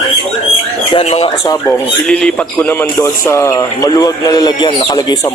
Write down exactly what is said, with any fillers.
Yan mga kasabong, ililipat ko naman doon sa maluwag na lalagyan nakalagay sa